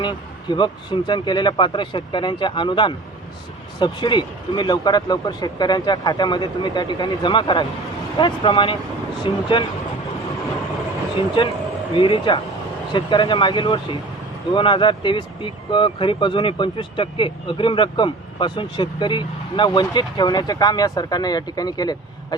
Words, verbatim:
ठिबक सिंचन केलेल्या पात्र शेतकऱ्यांचे अनुदान सबसिडी तुम्ही लवकरात लवकर शेतकऱ्यांच्या खात्यामध्ये तुम्ही त्या ठिकाणी जमा करावी। त्याचप्रमाणे सिंचन सिंचन विहिरीच्या शेतकऱ्यांच्या मागील वर्षी दोन हजार तेवीस पीक खरीप अजूनही पंचवीस टक्के अग्रिम रक्कम पासून शेतकरींना वंचित ठेवण्याचे काम या सरकारने या ठिकाणी केले।